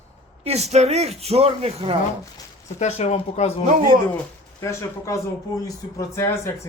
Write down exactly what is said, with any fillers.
із старих чорних рамок. Це те, що я вам показував ну, відео, те, що я показував повністю процес, як це